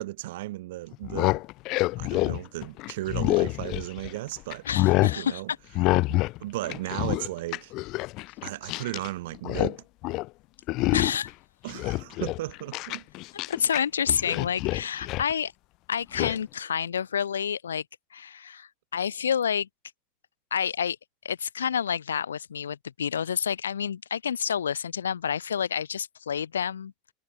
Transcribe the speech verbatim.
for the time and the, the I don't know, the period of life I was in, I guess, but you know, but now it's like I, I put it on and I'm like, nope. That's so interesting. Like I I can kind of relate. Like I feel like I I it's kind of like that with me with the Beatles. It's like, I mean, I can still listen to them, but I feel like I've just played them